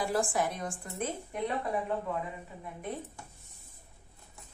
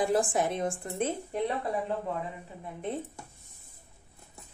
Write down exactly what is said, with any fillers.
Colour లో sorry వస్తుంది, yellow colour లో బార్డర్ ఉంటుందండి.